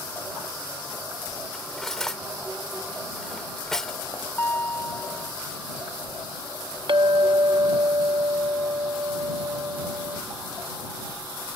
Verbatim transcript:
(no speech)